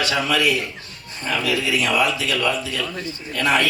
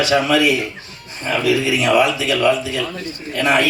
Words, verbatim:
Sir மாதிரி அப்படி இருக்கிறீங்க. வாழ்த்துக்கள் வாழ்த்துக்கள். ஏன்னா